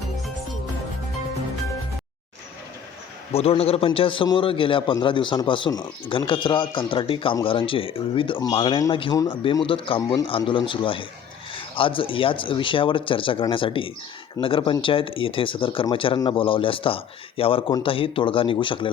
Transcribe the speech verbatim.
बोदवड नगरपंचायतसमोर गेल्या पंधरा दिवसांपासून घनकचरा कंत्राटी कामगारांचे विविध मागण्यांना घेऊन बेमुदत कामबंद आंदोलन सुरू आहे। आज याच विषयावर चर्चा करण्यासाठी नगरपंचायत येथे सदर कर्मचाऱ्यांना बोलावले असता यावर कोणताही तोडगा निघू शकलेला